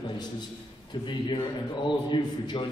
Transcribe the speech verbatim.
places to be here, and all of you for joining